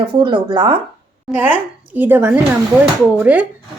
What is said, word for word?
ஃபூரில் விடலாம். இதை வந்து நம்ம இப்போ ஒரு